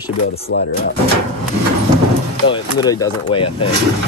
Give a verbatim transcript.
Should be able to slide her out. Oh, it literally doesn't weigh a thing.